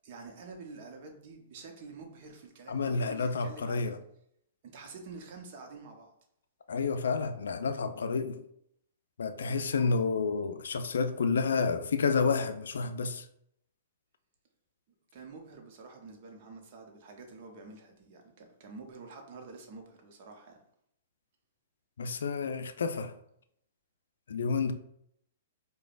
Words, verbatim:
يعني قلب القلبات دي بشكل مبهر في الكلام عمل اللي نقلات بيتكلم عليه. عبقرية. انت حسيت ان الخمسه قاعدين مع بعض. أيوة فعلا نقلات عبقرية. بقى تحس إنه الشخصيات كلها في كذا واحد مش واحد بس. كان مبهر بصراحه بالنسبه لي محمد سعد بالحاجات اللي هو بيعملها دي، يعني كان كان مبهر ولحد النهارده لسه مبهر بصراحه يعني. بس آه، اختفى اليومين دول.